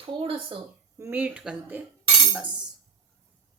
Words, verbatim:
थोडंसं मीठ घालते बस.